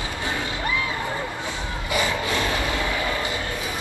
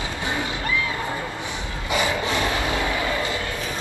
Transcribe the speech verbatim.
(no speech)